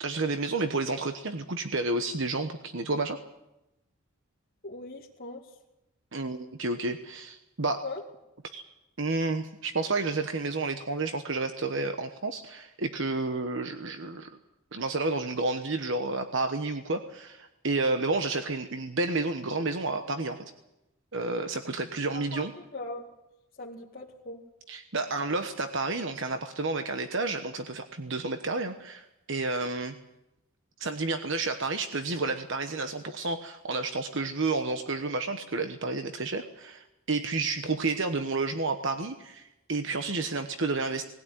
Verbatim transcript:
T'achèterais des maisons, mais pour les entretenir, du coup, tu paierais aussi des gens pour qu'ils nettoient, machin? Oui, je pense. Hmm, ok, ok. Bah, Quoi? hmm, je pense pas que j'achèterais une maison à l'étranger, je pense que je resterais en France et que je, je, je, je m'installerais dans une grande ville, genre à Paris ou quoi. Et, euh, mais bon, j'achèterais une, une belle maison, une grande maison à Paris, en fait. Euh, ça coûterait plusieurs À millions. Paris, bah, ça me dit pas trop. Bah, un loft à Paris, donc un appartement avec un étage, donc ça peut faire plus de deux cents mètres carrés, hein. Et, euh, ça me dit bien, comme ça je suis à Paris, je peux vivre la vie parisienne à cent pour cent en achetant ce que je veux, en faisant ce que je veux, machin, puisque la vie parisienne est très chère. Et puis je suis propriétaire de mon logement à Paris, et puis ensuite j'essaie un petit peu de réinvestir